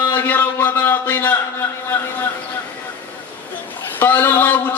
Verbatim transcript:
ظاهرا وباطنا. قال الله